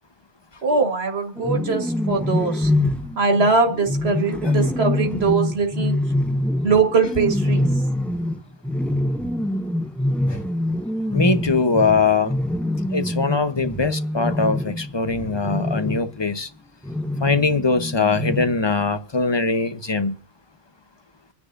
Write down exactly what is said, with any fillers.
Oh, I would go just for those. I love discovering discovering those little local pastries. Me too. Uh, it's one of the best part of exploring uh, a new place, finding those uh, hidden uh, culinary gem.